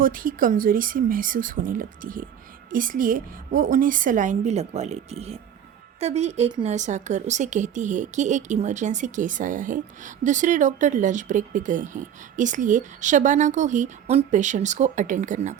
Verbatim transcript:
बहुत ही कमज़ोरी से महसूस होने लगती है, इसलिए वो उन्हें सलाइन भी लगवा लेती है। तभी एक नर्स आकर उसे कहती है कि एक इमरजेंसी केस आया है, दूसरे डॉक्टर लंच ब्रेक पे गए हैं, इसलिए शबाना को ही उन पेशेंट्स को अटेंड करना